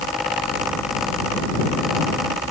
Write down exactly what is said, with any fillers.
(no speech)